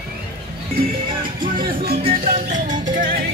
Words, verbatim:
Tú eres lo que tanto busqué.